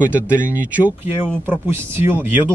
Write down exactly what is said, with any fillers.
какой-то дальничок, я его пропустил. Еду